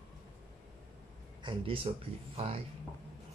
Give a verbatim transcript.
and this will be five